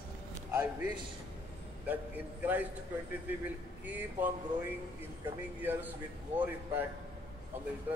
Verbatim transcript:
I wish that in Christ twenty-three will keep on growing in coming years with more impact on the